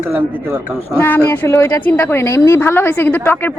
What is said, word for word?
আমি দিতে পারতাম না, আমি আসলে ওইটা চিন্তা করি না, এমনি ভালো হয়েছে কিন্তু টকের